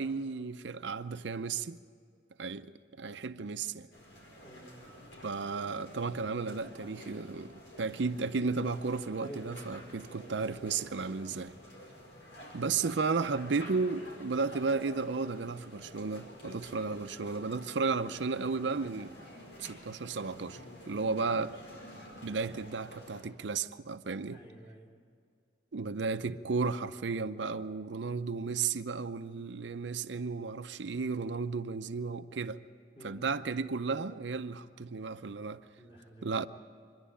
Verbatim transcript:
اي فرقه عدى فيها ميسي هي- هيحب ميسي يعني. فطبعا كان عامل اداء تاريخي. أنت اكيد اكيد متابع كوره في الوقت ده، فاكيد كنت عارف ميسي كان عامل ازاي. بس فانا حبيته. بدات بقى ايه ده، اه ده بيلعب في برشلونه، بدات اتفرج على برشلونه بدات اتفرج على برشلونه قوي بقى من ستاشر سبعتاشر، اللي هو بقى بدايه الدعكه بتاعت الكلاسيكو بقى، فاهمني؟ بداية الكورة حرفيا بقى، ورونالدو وميسي بقى والام اس ان ومعرفش ايه، رونالدو وبنزيما وكده. فالدعكة دي كلها هي اللي حطتني بقى في اللي انا لا